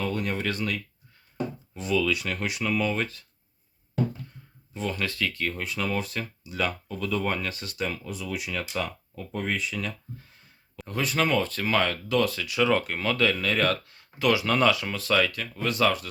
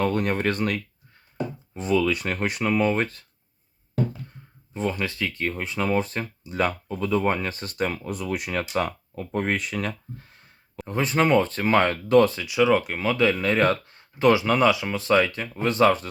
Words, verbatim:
Встановлення врізний, вуличний гучномовець, вогнестійкі гучномовці для побудування систем озвучення та оповіщення. Гучномовці мають досить широкий модельний ряд, тож на нашому сайті ви завжди